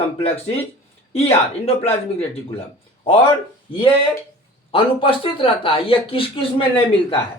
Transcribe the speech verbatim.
Complex is E R, endoplasmic reticulum. और ये अनुपस्थित रहता है, ये किस किस में नहीं मिलता है,